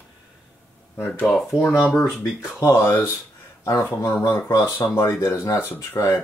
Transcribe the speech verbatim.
I'm going to draw four numbers because I don't know if I'm going to run across somebody that is not subscribed